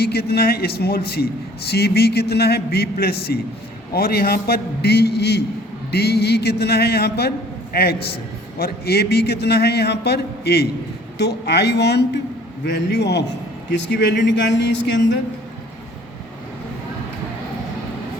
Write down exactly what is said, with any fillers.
कितना है, small C, C B कितना है, बी प्लस सी, और यहाँ पर डी ई, डी ई कितना है यहाँ पर एक्स, और ए बी कितना है यहाँ पर ए। तो आई वांट वैल्यू ऑफ, किसकी वैल्यू निकालनी है इसके अंदर,